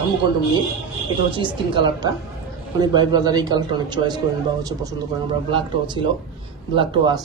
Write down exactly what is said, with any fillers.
মুখণ্ড মিয়ে এটা হচ্ছে স্কিন কালারটা, অনেক ভাই ব্রাদার এই কালারটা অনেক চয়েস করেন বা হচ্ছে পছন্দ করেন। আমরা ব্ল্যাকটাও ছিল, ব্ল্যাকটাও আছে।